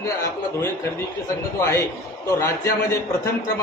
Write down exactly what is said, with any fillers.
आपला धुळे खरेदी संघ जो आहे तो राज्यामध्ये प्रथम क्रमांक